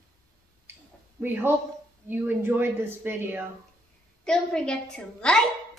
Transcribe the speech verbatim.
We hope you enjoyed this video. Don't forget to like,